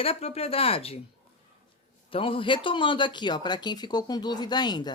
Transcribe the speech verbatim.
A propriedade. Então, retomando aqui, ó, para quem ficou com dúvida ainda.